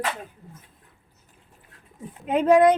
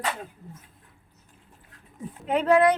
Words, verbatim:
এইবারে